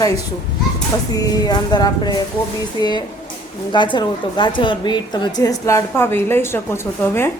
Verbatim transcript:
કરીશું. પછી અંદર આપણે કોબી છે, ગાજર હોય તો ગાજર, બીટ, તમે જે સલાડ ભાવે એ લઈ શકો છો તમે.